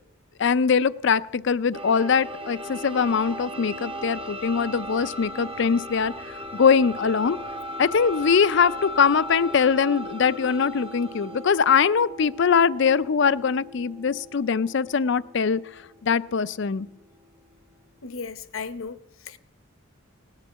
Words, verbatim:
and they look practical with all that excessive amount of makeup they are putting or the worst makeup trends they are going along. I think we have to come up and tell them that you're not looking cute, because I know people are there who are gonna keep this to themselves and not tell that person. Yes, I know.